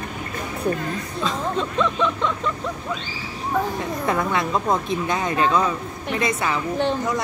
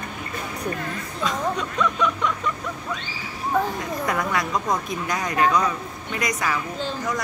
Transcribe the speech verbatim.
ขุมแต่หลังๆก็พอกินได้แต่ก็ไม่ได้สาวเท่าไหร่